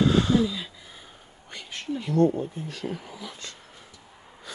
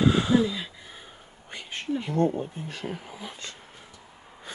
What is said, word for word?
那里，你摸我跟你说。